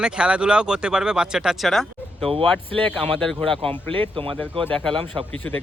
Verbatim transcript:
খেলাধুলাও করতে পারবে বাচ্চা টাচ্চারা। তো ওয়াটস লেক আমাদের ঘোরা কমপ্লিট, তোমাদেরকেও দেখালাম সব কিছু।